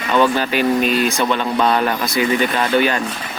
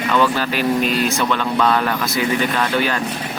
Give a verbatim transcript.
Awag natin ni sa walang bahala kasi delikado yan.